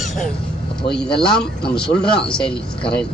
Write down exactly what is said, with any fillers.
அப்போ இதெல்லாம் நம்ம சொல்கிறோம், சரி கரெக்ட்.